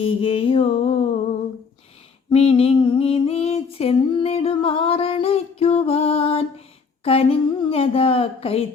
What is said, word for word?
യോ മിനിങ്ങി നീ ചെന്നിടുമാറണയ്ക്കുവാൻ കനിഞ്ഞത കൈ